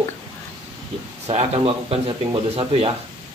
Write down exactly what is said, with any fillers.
Saya akan melakukan setting mode satu ya.